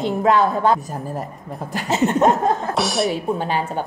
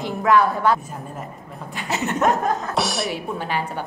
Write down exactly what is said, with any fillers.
พิงค์บราวน์ใช่ปะดิฉันนี่แหละไม่เข้าใจคุณเคยอยู่ญี่ปุ่นมานานจะแบบ